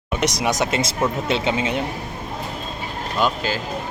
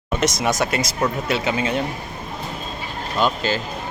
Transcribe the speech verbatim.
Guys, nasa Kingsport Hotel kami ngayon. Okay.